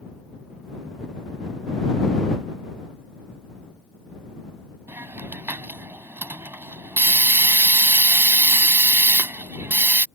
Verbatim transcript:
(no speech)